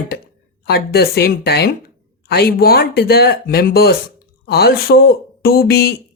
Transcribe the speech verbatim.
At the same time, I want the members also to be